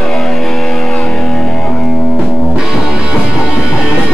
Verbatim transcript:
(no speech)